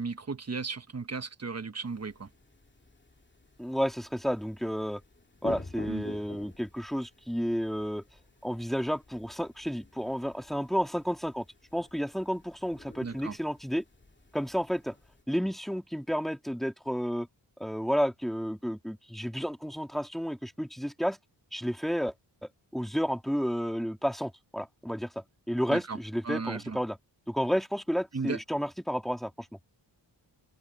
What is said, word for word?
micro qu'il y a sur ton casque de réduction de bruit, quoi. Ouais, ce serait ça. Donc euh, voilà, c'est euh, quelque chose qui est euh, envisageable pour cinq, je t'ai dit, pour enver- c'est un peu un cinquante cinquante. Je pense qu'il y a cinquante pour cent où ça peut être une D'accord. excellente idée. Comme ça, en fait, les missions qui me permettent d'être, euh, euh, voilà, que, que, que- que j'ai besoin de concentration et que je peux utiliser ce casque, je l'ai fait euh, aux heures un peu euh, le- passantes. Voilà, on va dire ça. Et le reste, D'accord. je l'ai Ouais, fait ouais, pendant je ces vois. périodes-là. Donc en vrai, je pense que là, Une, c'est- de- je te remercie par rapport à ça, franchement.